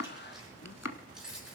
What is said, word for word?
(no speech)